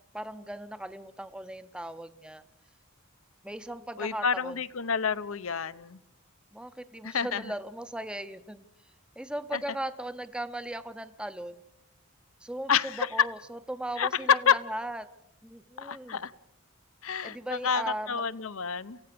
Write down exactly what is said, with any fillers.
parang gano'n nakalimutan ko na yung tawag niya. May isang Uy, parang pagkakataon di ko nalaro yan. bakit 'di mo siya nalaro? Masaya yun. May isang pagkakataon nagkamali ako ng talon, sumubsob ako, so tumawa silang lahat. Mm. Eh, 'di ba, y um Nakakatawa naman.